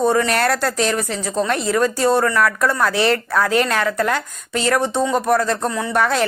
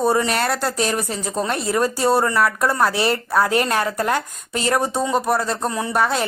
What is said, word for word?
ஒரு நேரத்தை தேர்வு செஞ்சுக்கோங்க. இருபத்தி ஒரு நாட்களும் அதே அதே நேரத்தில் இப்போ இரவு தூங்க போகிறதுக்கு முன்பாக